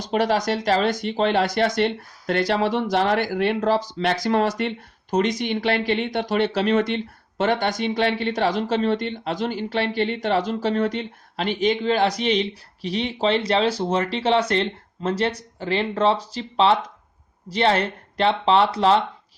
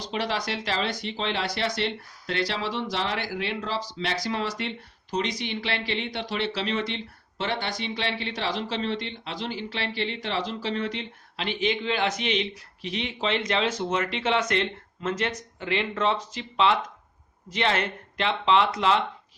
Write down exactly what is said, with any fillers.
पडत असेल त्यावेळेस ही कॉईल अशी असेल तर याच्यामधून जाणारे रेन ड्रॉप्स मॅक्सिमम असतील. थोडीशी इन्क्लाइन केली तर थोडे कमी होतील, परत अशी इन्क्लाइन केली तर अजून कमी होतील, अजून इन्क्लाइन केली तर अजून कमी होतील. आणि एक वेळ अशी येईल की ही कॉईल ज्यावेळेस व्हर्टिकल असेल म्हणजेच रेन ड्रॉप्सची पाथ जी आहे त्या पाथला